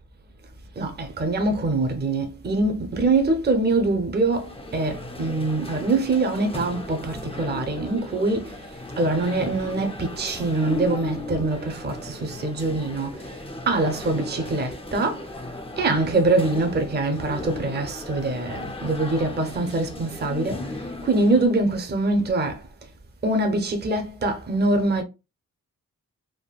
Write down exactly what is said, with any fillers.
No, ecco, andiamo con ordine. Il, prima di tutto il mio dubbio è, mh, allora, mio figlio ha un'età un po' particolare in cui, allora, non è, non è piccino, non devo mettermelo per forza sul seggiolino, ha la sua bicicletta, è anche bravino perché ha imparato presto ed è, devo dire, abbastanza responsabile. Quindi il mio dubbio in questo momento è una bicicletta normale